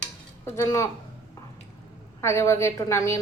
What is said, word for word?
ওর জন্য আগে আগে একটু নামিয়ে